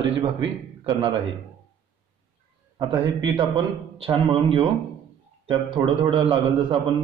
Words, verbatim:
बाजरीची भाकरी करणार आहे। आता हे पीठ आपण छान मळून घेऊ। त्यात थोडं थोडं लागेल जसं आपण